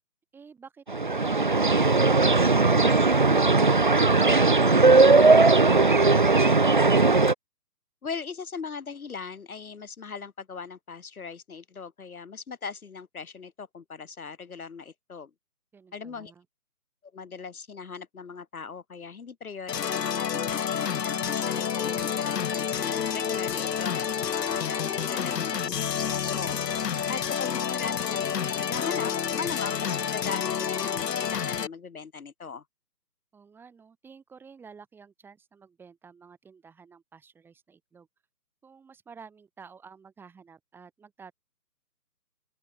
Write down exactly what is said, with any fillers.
Eh, bakit naman po? Well, isa sa mga dahilan ay mas mahal ang paggawa ng pasteurized na itlog kaya mas mataas din ang presyo nito kumpara sa regular na itlog. Gano'n Alam mo, hindi pala. ito madalas hinahanap ng mga tao kaya hindi priority ng marami. Kaya mas sanay pa rin sila kumain sa regular na itlog dahil kilala ito sa proseso. At kapag mas marami ng naghahanap, malamang mas dadami din ang tindahan na magbebenta nito. Oo nga 'no, tingin ko rin lalaki ang chance na magbenta ang mga tindahan ng pasteurized na itlog kung mas maraming tao ang maghahanap at magta